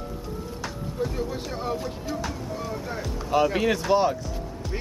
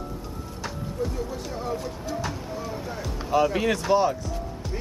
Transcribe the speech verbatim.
What's your, what's your, uh, what's your YouTube uh, name? Uh, Venus Vlogs.